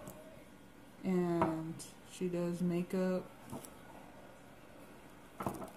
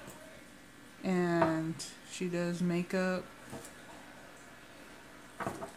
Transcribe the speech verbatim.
and she does makeup.